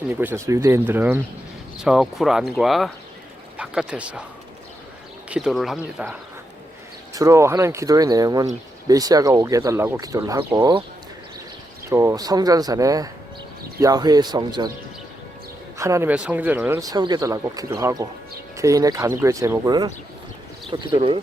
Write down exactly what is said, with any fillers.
이곳에서 유대인들은 저 굴 안과 바깥에서 기도를 합니다. 주로 하는 기도의 내용은 메시아가 오게 해달라고 기도를 하고, 또 성전산에 야훼의 성전, 하나님의 성전을 세우게 해달라고 기도하고, 개인의 간구의 제목을 또 기도를